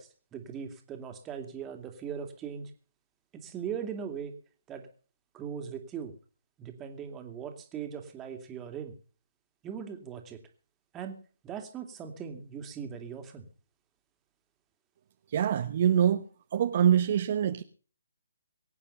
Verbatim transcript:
the grief, the nostalgia, the fear of change. It's layered in a way that grows with you, depending on what stage of life you are in. You would watch it, and that's not something you see very often. Yeah, you know, our conversation